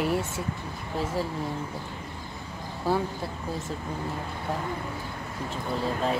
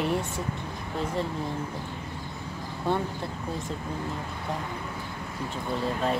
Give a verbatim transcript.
Esse aqui, que coisa linda. Quanta coisa bonita. Gente, eu vou levar esse